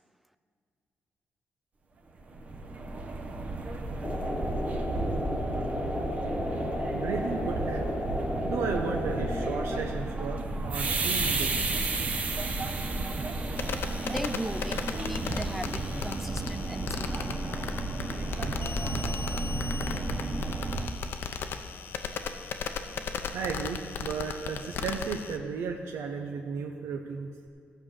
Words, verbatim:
And I think what do I want a short session for or two big sessions? They do if you keep the habit consistent and simple. I agree, but consistency is the real challenge with new routines.